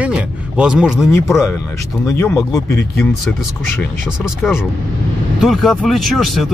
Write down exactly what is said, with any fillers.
возможно, неправильное, что на нее могло перекинуться это искушение. Сейчас расскажу. Только отвлечешься,